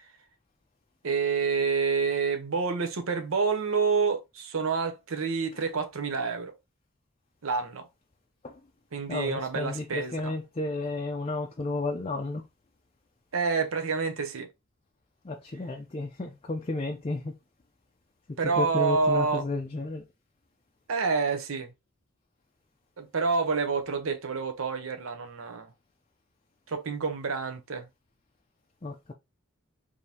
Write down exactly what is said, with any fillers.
E bollo e superbollo sono altri tre quattro mila euro l'anno, quindi è Cavolo, una bella spendi spesa. praticamente un'auto nuova all'anno. Eh, praticamente sì. Accidenti, complimenti. Se ti puoi permettere una cosa Però, del genere. eh sì, però volevo, te l'ho detto, volevo toglierla, non troppo ingombrante. Ho